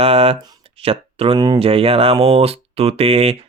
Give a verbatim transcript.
शत्रुञ्जय नमोऽस्तु ते।